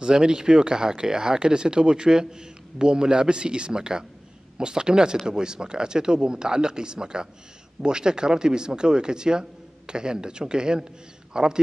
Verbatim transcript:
زەمەرێکی پێوە کە هاکەیە هاکە دەچێتەوە بۆ کوێ بۆ ملابسی ئیسمەکە مستەقیم ناچێتەوە بۆ ئیسمەکە ئەچێتەوە بۆ متعلق ئیسمەکە بۆ شتێک کە ڕەبتی بە ئیسمەکەوەیە کە چییە کە هێندە چونکە هێند ڕەبتی